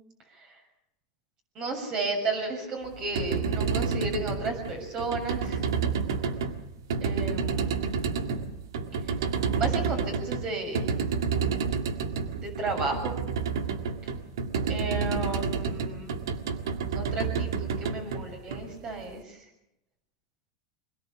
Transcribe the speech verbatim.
No sé, tal vez como que no consideren a otras personas. Eh, más en contextos de, de trabajo. Eh, otra actitud que me molesta es